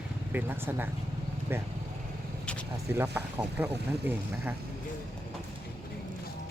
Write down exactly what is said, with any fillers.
เป็นลักษณะแบบศิลปะของพระองค์นั่นเองนะคะ